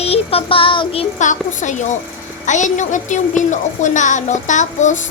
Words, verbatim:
Ipabagin pa ako sa'yo. Ayan yung, ito yung binuo ko na ano. Tapos,